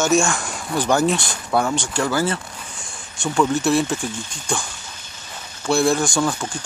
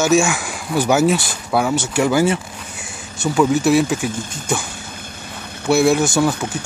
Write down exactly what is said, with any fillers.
área, los baños, paramos aquí al baño. Es un pueblito bien pequeñitito. Puede ver, esas son las poquitas